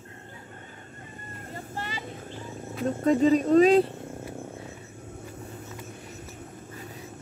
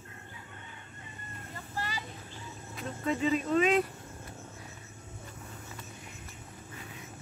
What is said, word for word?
Dugka diri uy.